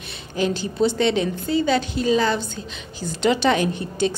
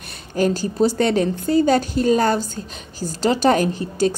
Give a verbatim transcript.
and he posted and say that he loves his daughter and he takes